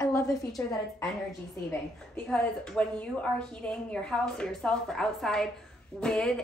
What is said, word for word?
I love the feature that it's energy saving, because when you are heating your house or yourself or outside with